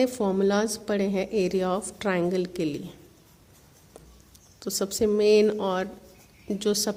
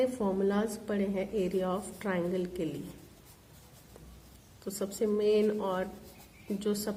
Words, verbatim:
Formulas पढ़े हैं area of triangle के लिए। तो सबसे मेन और जो सब